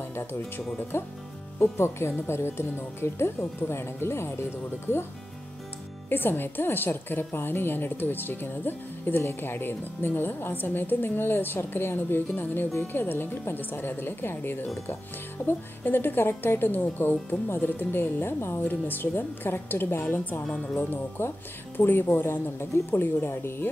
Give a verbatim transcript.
അതിൻ്റെ അകത്ത് ഒഴിച്ച് കൊടുക്കുക. ഉപ്പൊക്കെ ഒന്ന് പരുവത്തിന് നോക്കിയിട്ട് ഉപ്പ് വേണമെങ്കിൽ ആഡ് ചെയ്ത് കൊടുക്കുക. ഈ സമയത്ത് ആ ശർക്കര പാനി ഞാൻ എടുത്തു വെച്ചിരിക്കുന്നത് ഇതിലേക്ക് ആഡ് ചെയ്യുന്നു. നിങ്ങൾ ആ സമയത്ത് നിങ്ങൾ ശർക്കരയാണ് ഉപയോഗിക്കുന്നത് അങ്ങനെ ഉപയോഗിക്കുക, അതല്ലെങ്കിൽ പഞ്ചസാര അതിലേക്ക് ആഡ് ചെയ്ത് കൊടുക്കുക. അപ്പോൾ എന്നിട്ട് കറക്റ്റായിട്ട് നോക്കുക, ഉപ്പും മധുരത്തിൻ്റെ എല്ലാം ആ ഒരു മിശ്രിതം കറക്റ്റ് ഒരു ബാലൻസ് ആണോ എന്നുള്ളത് നോക്കുക. പുളി പോരാന്നുണ്ടെങ്കിൽ പുളിയൂടെ ആഡ് ചെയ്യുക.